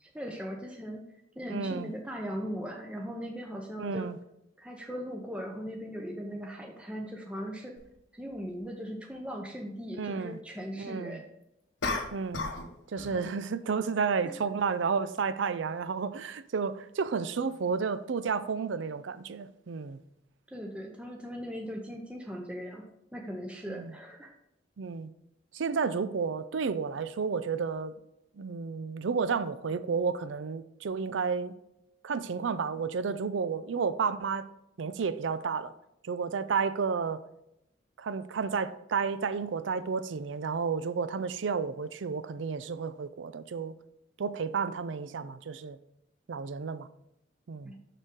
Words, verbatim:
确实，我之前之前去那嗯。个大洋路玩，然后那边好像就嗯。开车路过，然后那边有一个那个海滩，就是好像是很有名的，就是冲浪圣地，就是嗯，全是嗯，人。嗯，就是都是在那里冲浪，然后晒太阳，然后就就很舒服，就度假风的那种感觉。嗯。对对对，他们他们那边就经经常这个样，那可能是。嗯。嗯，现在如果对我来说，我觉得，嗯，如果让我回国，我可能就应该看情况吧。我觉得如果我，因为我爸妈年纪也比较大了，如果再待个，看看再待在英国待多几年，然后如果他们需要我回去，我肯定也是会回国的，就多陪伴他们一下嘛，就是老人了嘛。嗯。